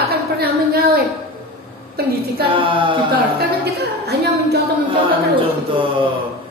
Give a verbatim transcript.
akan pernah menyalip pendidikan ah. kita, karena kita hanya mencontoh-mencontoh ah, terus. Mencontoh.